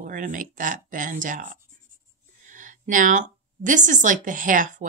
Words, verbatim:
We're going to make that bend out. Now, this is like the halfway